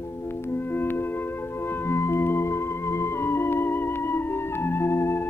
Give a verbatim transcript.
(no speech)